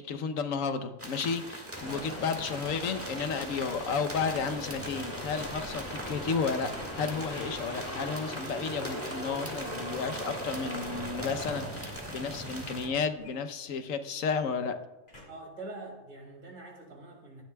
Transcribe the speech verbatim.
التليفون ده النهارده ماشي، وجيت بعد شهرين ان انا ابيعه او بعد يا عم سنتين، هل هخسر في كرياتيفو ولا لا؟ هل هو هيعيش ولا لا؟ هل هو مثلا بقى بيلي ان هو مثلا بيعيش اكتر من بقى سنه بنفس الامكانيات بنفس فئه السعر ولا لا؟ اه ده بقى يعني ده انا عايز اطمنك منك